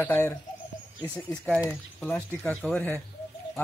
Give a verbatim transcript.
Tyre इस इसका plastic का कवर है।